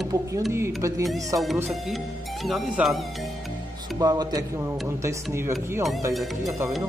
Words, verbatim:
Um pouquinho de pedrinha de sal grosso aqui, finalizado. Subo a água até aqui, onde tá esse nível aqui, ó, onde tá isso aqui, ó, tá vendo?